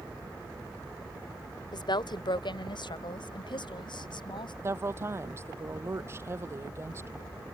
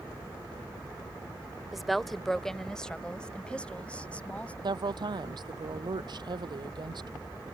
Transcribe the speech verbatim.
His belt had broken in his struggles, and pistols, small... Several times the girl lurched heavily against her.